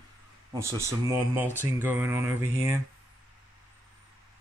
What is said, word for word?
Also some more malting going on over here.